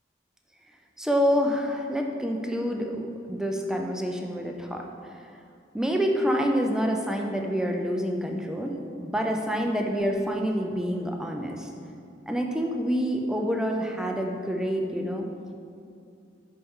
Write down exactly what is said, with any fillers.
So, let's conclude this conversation with a thought. Maybe crying is not a sign that we are losing control, but a sign that we are finally being honest. And I think we overall had a great, you know,